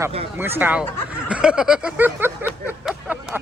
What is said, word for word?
ครับมื้อเช้า